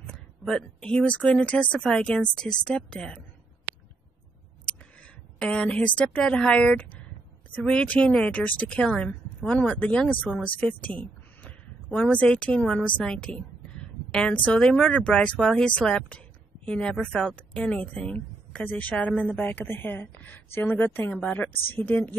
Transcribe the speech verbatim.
but he was going to testify against his stepdad. And his stepdad hired three teenagers to kill him. One, the youngest one was fifteen. One was eighteen, one was nineteen. And so they murdered Bryce while he slept. He never felt anything because he shot him in the back of the head. It's the only good thing about it. He didn't